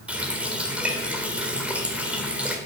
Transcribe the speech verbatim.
(no speech)